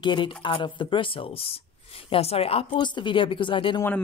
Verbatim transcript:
get it out of the bristles. Yeah, sorry, I paused the video because I didn't want to